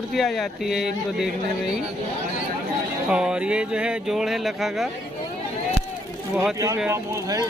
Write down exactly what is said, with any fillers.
मूर्ति आ जाती है इनको देखने में ही। और ये जो है जोड़ है लखा का, बहुत ही